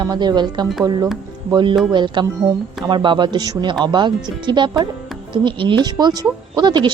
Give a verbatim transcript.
আমাদের ওয়েলকাম করলো, বলল ওয়েলকাম হোম। আমার বাবা তো শুনে অবাক যে কি ব্যাপার, তুমি ইংলিশ বলছো, কোথা থেকে